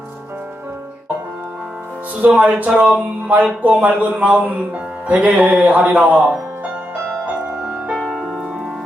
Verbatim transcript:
수정알처럼 맑고 맑은 마음 되게 하리라.